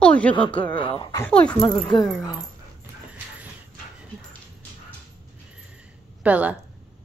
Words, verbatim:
Oh, you're a good girl. Oh, you're a good girl. Bella.